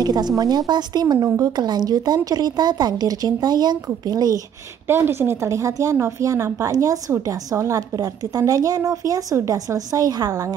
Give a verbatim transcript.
Kita semuanya pasti menunggu kelanjutan cerita Takdir Cinta Yang Kupilih. Dan di sini terlihat ya, Novia nampaknya sudah sholat, berarti tandanya Novia sudah selesai halangan.